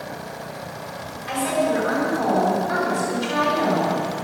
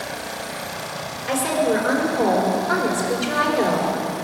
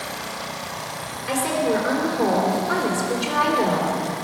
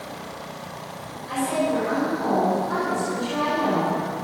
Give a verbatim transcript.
I said we're on hold. Honest, we tried though.